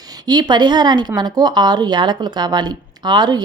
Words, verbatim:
ఈ పరిహారానికి మనకు ఆరు యాలకులు కావాలి. ఆరు